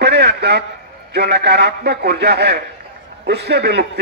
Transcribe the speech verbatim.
अपने अंदर जो नकारात्मक ऊर्जा है उससे भी मुक्ति